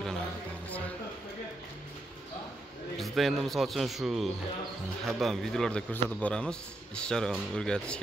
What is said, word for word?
Bizda endi misol uchun shu har doim videolarda ko'rsatib boramiz, ish jarayonini o'rgatishga